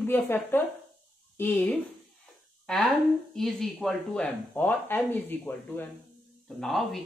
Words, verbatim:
be a factor if m is equal to m or m is equal to n. So now we